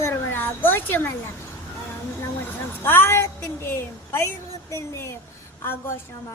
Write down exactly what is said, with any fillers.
ആഘോഷമല്ല, നമ്മുടെ സംസ്കാരത്തിന്റെയും പൈതൃകത്തിന്റെയും ആഘോഷമാണ്.